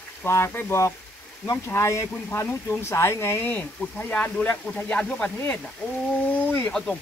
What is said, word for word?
ฝากไปบอกน้องชายไงคุณพานุจูงสายไงอุทยานดูแลอุทยานทั่วประเทศอ่ะโอ้ยเอาต